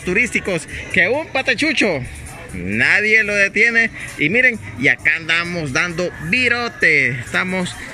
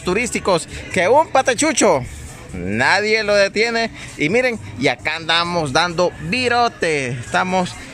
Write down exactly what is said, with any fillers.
turísticos que un patechucho nadie lo detiene. Y miren, y acá andamos dando virote, estamos